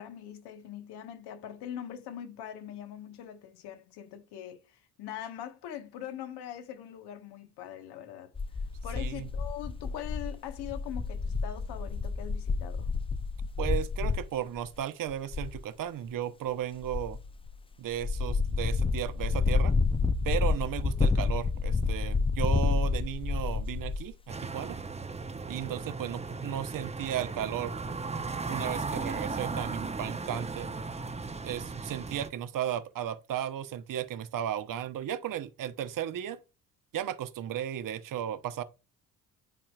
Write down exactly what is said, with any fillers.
a mi lista definitivamente. Aparte el nombre está muy padre, me llama mucho la atención. Siento que nada más por el puro nombre ha de ser un lugar muy padre, la verdad. Por eso, Sí, ¿tú, tú cuál ha sido como que tu estado favorito que has visitado? pues creo que por nostalgia debe ser Yucatán. Yo provengo de esos, de esa tierra, de esa tierra, pero no me gusta el calor. Este, yo de niño vine aquí, a Tijuana, y entonces pues no, no sentía el calor una vez que regresé tan impactante. Es- sentía que no estaba adap- adaptado, sentía que me estaba ahogando. Ya con el, el tercer día ya me acostumbré y de hecho pasa,